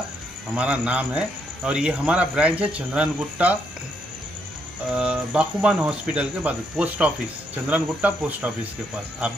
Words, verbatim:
हमारा नाम है और ये हमारा ब्रांच है चंद्रनगुट्टा बाकुमान हॉस्पिटल के बाद पोस्ट ऑफिस, चंद्रनगुट्टा पोस्ट ऑफिस के पास। आप